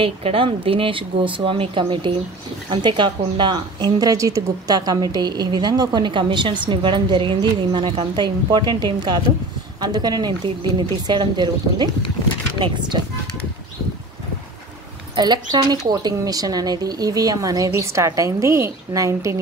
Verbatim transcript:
ఇక్కడ దినేష్ గోస్వామి కమిటీ, అంతేకాకుండా ఇంద్రజిత్ గుప్తా కమిటీ, ఈ విధంగా కొన్ని కమిషన్స్ని ఇవ్వడం జరిగింది. ఇది మనకు అంత ఇంపార్టెంట్ ఏం కాదు, అందుకని నేను దీన్ని తీసేయడం జరుగుతుంది. నెక్స్ట్ ఎలక్ట్రానిక్ ఓటింగ్ మిషన్ అనేది ఈవీఎం అనేది స్టార్ట్ అయింది నైన్టీన్